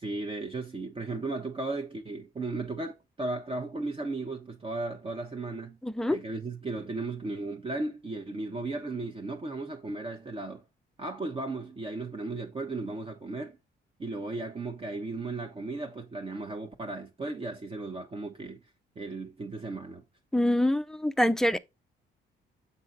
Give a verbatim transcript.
Sí, de hecho sí. Por ejemplo, me ha tocado de que, como me toca, tra- trabajo con mis amigos pues toda, toda la semana, de Ujú. que a veces que no tenemos ningún plan y el mismo viernes me dicen, no, pues vamos a comer a este lado. Ah, pues vamos. Y ahí nos ponemos de acuerdo y nos vamos a comer. Y luego ya como que ahí mismo en la comida pues planeamos algo para después y así se nos va como que el fin de semana. Mm, tan chévere.